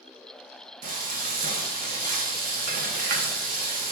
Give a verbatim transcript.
(no speech)